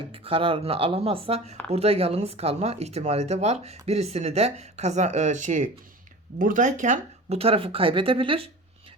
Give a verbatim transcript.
kararını alamazsa burada yalnız kalma ihtimali de var. Birisini de kazan şey buradayken bu tarafı kaybedebilir.